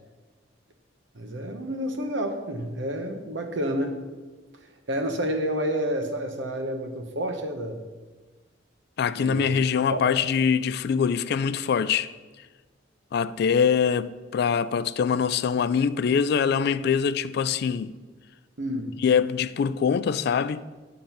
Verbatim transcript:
Mas é um negócio legal, é bacana. É, nessa região aí, essa, essa área é muito forte, é da, Aqui na minha de região a parte de, de frigorífico é muito forte. Até para para tu ter uma noção, a minha empresa, ela é uma empresa tipo assim, que Hum, é de por conta, sabe?